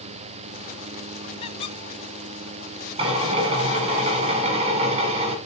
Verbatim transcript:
(no speech)